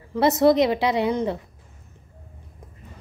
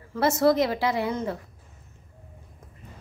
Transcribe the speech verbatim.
बस हो गया बेटा, रहने दो।